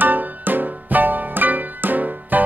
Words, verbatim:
(no speech)